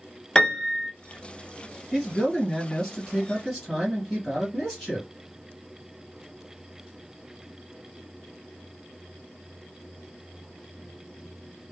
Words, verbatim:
He's building that nest to take up his time and keep out of mischief.